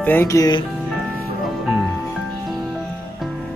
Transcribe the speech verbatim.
Thank you.